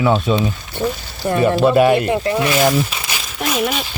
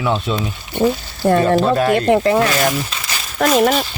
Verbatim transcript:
น้องช่วงนี้เดือดบ่ได้เนียนตอนนี้มัน